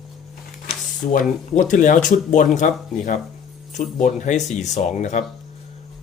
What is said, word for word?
ส่วนงวดที่แล้วชุดบนครับนี่ครับชุดบนให้สี่สองนะครับ